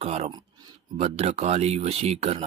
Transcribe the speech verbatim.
నమస్కారం. భద్రకాళి వశీకరణ